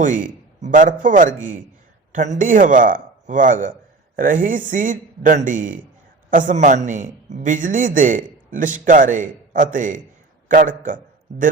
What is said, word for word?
ਹੋਈ ਬਰਫ਼ ਵਰਗੀ ਠੰਡੀ ਹਵਾ ਵਗ ਰਹੀ ਸੀ ਡੰਡੀ। ਅਸਮਾਨੀ ਬਿਜਲੀ ਦੇ ਲਿਸ਼ਕਾਰੇ ਅਤੇ ਕੜਕ